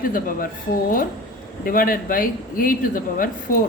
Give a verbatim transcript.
to the power four divided by eight to the power four.